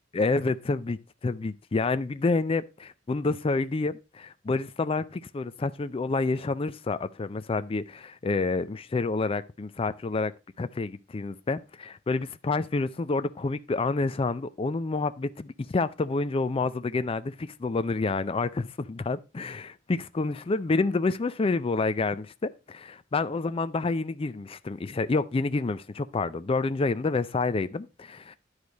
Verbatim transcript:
Evet, tabii ki, tabii ki. Yani bir de hani bunu da söyleyeyim. Baristalar fix böyle saçma bir olay yaşanırsa, atıyorum mesela bir e, müşteri olarak, bir misafir olarak bir kafeye gittiğinizde böyle bir sipariş veriyorsunuz, orada komik bir an yaşandı. Onun muhabbeti bir iki hafta boyunca o mağazada genelde fix dolanır yani arkasından. Fix konuşulur. Benim de başıma şöyle bir olay gelmişti. Ben o zaman daha yeni girmiştim işe. Yok, yeni girmemiştim, çok pardon. Dördüncü ayımda vesaireydim.